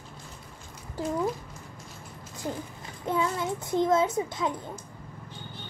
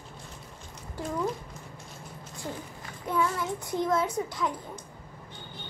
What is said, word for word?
To three. यहाँ मैंने three words उठा लिए।